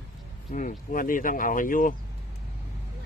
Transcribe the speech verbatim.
อืมวันนี้ต้องเอาให้อยู่